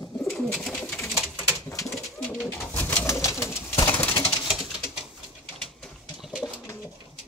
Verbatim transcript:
(no speech)